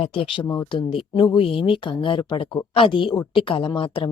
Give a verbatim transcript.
ప్రత్యక్షమవుతుంది. నువ్వు ఏమీ కంగారు పడకు, అది ఒట్టి కల మాత్రమే.